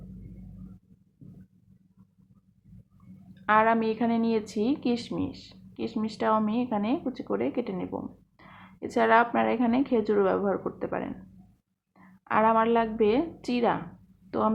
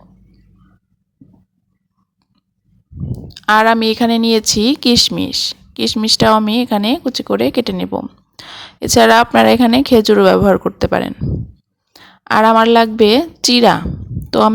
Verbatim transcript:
আর আমি এখানে নিয়েছি কিশমিশ, কিশমিশটাও আমি এখানে কুচি করে কেটে নেব। এছাড়া আপনারা এখানে খেজুরও ব্যবহার করতে পারেন। আর আমার লাগবে চিরা, তো